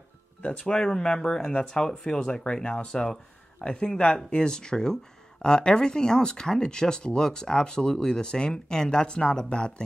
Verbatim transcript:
that's what I remember, and that's how it feels like right now. So I think that is true. Uh, everything else kind of just looks absolutely the same, and that's not a bad thing.